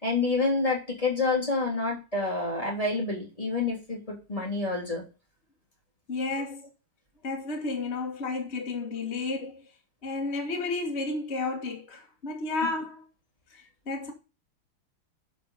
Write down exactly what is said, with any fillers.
And even the tickets also are not uh, available, even if we put money also. Yes, that's the thing, you know, flight getting delayed and everybody is very chaotic. But yeah, that's